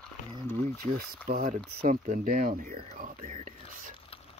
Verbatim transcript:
And we just spotted something down here. Oh, there it is.